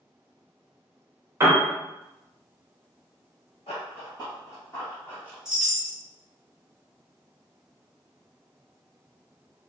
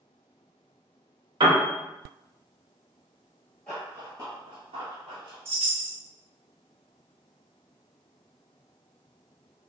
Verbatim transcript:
(no speech)